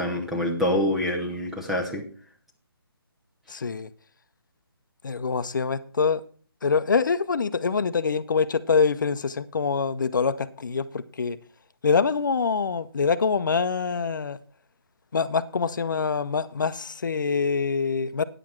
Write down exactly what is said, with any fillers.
como el Dow y el cosas así. Sí. Pero ¿cómo se llama esto? Pero es, es bonito, es bonito que hayan como hecho esta diferenciación como de todos los castillos porque le da más como, le da como más, más, más ¿cómo se llama? Más, más, eh, más